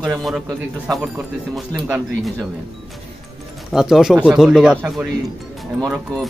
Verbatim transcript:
করে মরক্কোকে একটু সাপোর্ট করতেছি মুসলিম কান্ট্রি হিসেবে। আচ্ছা, অসংখ্য ধন্যবাদ। আশা করি মরক্কো